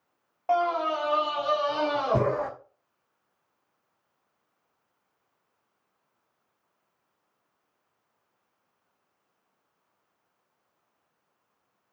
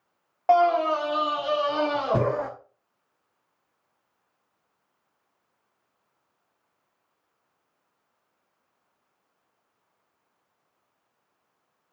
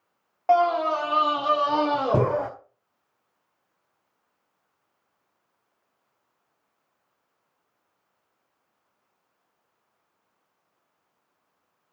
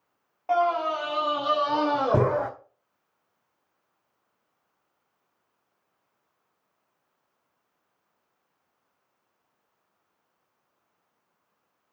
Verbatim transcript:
(no speech)